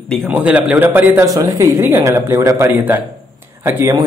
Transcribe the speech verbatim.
digamos, de la pleura parietal son las que irrigan a la pleura parietal. Aquí vemos